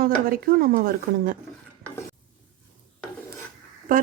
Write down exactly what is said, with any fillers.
ஆகிற வரைக்கும் நம்ம வறுக்கணுங்க.